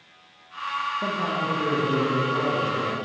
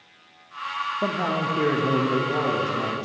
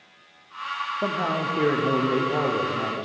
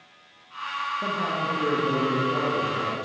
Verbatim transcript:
Some commentators may make more of this method